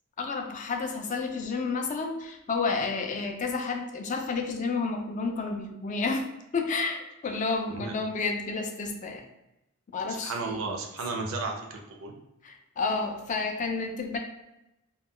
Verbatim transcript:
أغرب حدث حصل لي في الgym مثلًا هو آآ آآ كذا حد مش عارفة ليه في الgym هم كلّهم كانوا بيحبوني أوي كلّهم، تمام. كلّهم بجد بلا استثنا يعني، ما أعرفش سبحان الله، سبحان من زرع فيك القبول. آه، فكانت الب